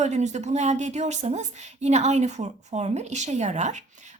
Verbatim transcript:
Gördüğünüzde bunu elde ediyorsanız yine aynı formül işe yarar.